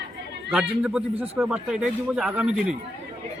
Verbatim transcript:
গার্জেনদের প্রতি বিশেষ করে বার্তা এটাই দিব যে আগামী দিনে